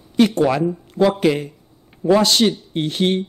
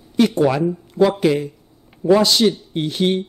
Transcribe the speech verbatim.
一悬我加，我实伊虚，